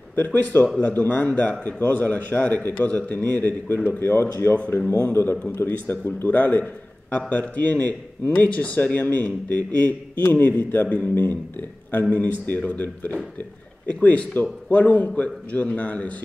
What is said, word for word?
Per questo la domanda che cosa lasciare, che cosa tenere di quello che oggi offre il mondo dal punto di vista culturale appartiene necessariamente e inevitabilmente al ministero del prete. E questo qualunque giornale sia.